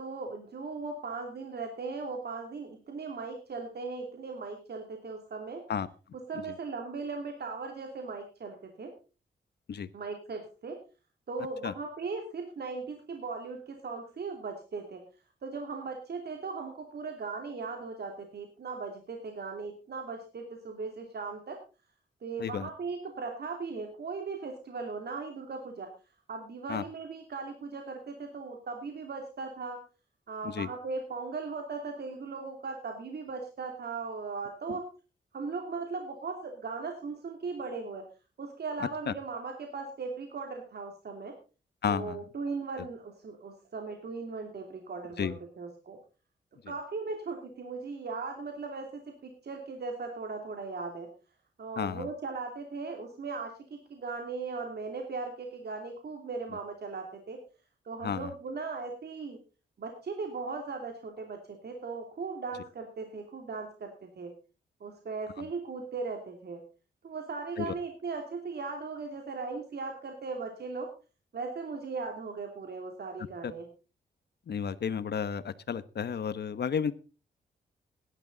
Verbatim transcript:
तो जो वो पाँच दिन रहते हैं, वो पाँच दिन इतने माइक चलते हैं, इतने माइक चलते थे उस समय। हाँ, उस समय जी, ऐसे लंबे-लंबे टावर जैसे माइक चलते थे, जी। माइक सेट्स थे। तो अच्छा, वहाँ पे सिर्फ़ नाइंटीज़ के बॉलीवुड के सॉन्ग्स ही बजते थे। तो जब हम बच्चे थे तो हमको पूरे गाने याद हो जाते थे, इतना बजते थे गाने, इतना बजते थे सुबह से शाम तक। तो ये सही वहाँ बात। पे एक प्रथा भी है, कोई भी फेस्टिवल हो, ना ही दुर्गा पूजा। आप हाँ, दिवाली में भी काली पूजा करते थे तो तभी भी बजता था। अ, जी, वहाँ पे पोंगल होता था तेलुगु लोगों का तभी भी बजता था। अ, तो हम लोग मतलब बहुत स गाना सुन-सुन के ही बड़े हुए। उसके अलावा अच्छा। मेरे मामा के पास टेप रिकॉर्डर था उस समय, हाँ, हाँ, तो टू इन अच्छा, वन उस उस समय to in one tape recorder जी, बोलते थे उसको। तो जी। काफ़ी मैं छोटी थी, मुझे याद मतलब ऐसे-ऐसे पिक्चर के जैसा थोड़ा-थोड़ा याद है। अ, हाँ, हाँ, वो चलाते थे, उसमें आशिकी के गाने और मैंने प्यार किया के गाने खूब मेरे जी, मामा चलाते थे। तो हम हाँ, हाँ, लोग ना ऐसे ही बच्चे थे, बहुत ज़्यादा छोटे बच्चे थे, तो खूब जी, डांस करते थे, खूब डांस करते थे। उस पे ऐसे हाँ, ही कूदते रहते थे। तो वो सारे सही गाने बात। इतने अच्छे से याद हो गए जैसे राइम्स याद करते हैं बच्चे लोग, वैसे मुझे याद हो गए पूरे वो सारे अच्छा, गाने। नहीं वाक़ई में बड़ा अच्छा लगता है और वाक़ई में